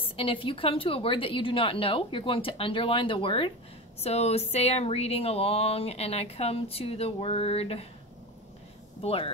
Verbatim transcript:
And if you come to a word that you do not know, you're going to underline the word. So say I'm reading along and I come to the word blur.